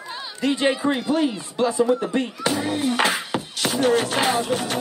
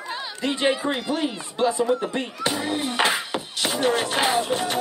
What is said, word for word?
D J Cree, please bless him with the beat.